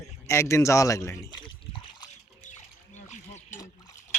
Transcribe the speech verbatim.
একদিন যাওয়া লাগলেনি।